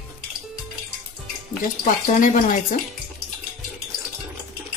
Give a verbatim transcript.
जास्त पातळ नाही बनवायचं.